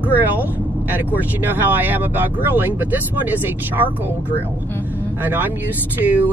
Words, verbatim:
grill. And of course, you know how I am about grilling, but this one is a charcoal grill. Mm-hmm. And I'm used to